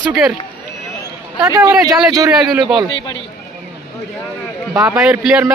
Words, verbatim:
সুকের একেবারে জালে জড়িয়ে দিল বল বাবাইয়ের প্লেয়ার